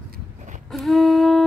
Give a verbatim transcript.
(no speech)